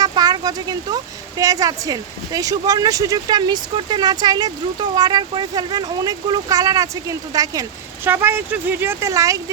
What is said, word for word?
পার গজে কিন্তু পেয়ে যাচ্ছেন। তো এই সুবর্ণ সুযোগটা মিস করতে না চাইলে দ্রুত অর্ডার করে ফেলবেন। অনেকগুলো কালার আছে কিন্তু দেখেন। সবাই একটু ভিডিওতে লাইক